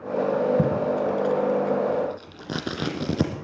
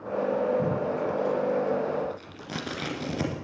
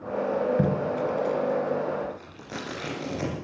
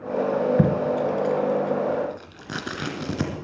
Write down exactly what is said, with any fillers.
(no speech)